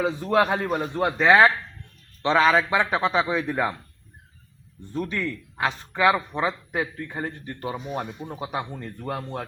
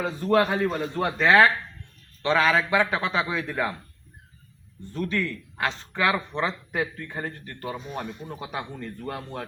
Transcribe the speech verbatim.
জুয়া খালি বলে জুয়া দেখ তোর আরেকবার একটা কথা কয়ে দিলাম যদি আজকার ফরাতে তুই খালি যদি তোর মো আমি কোনো কথা শুনি জুয়া মুয়া